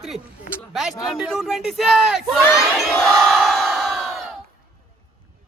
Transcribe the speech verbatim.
Batch twenty-two twenty-six.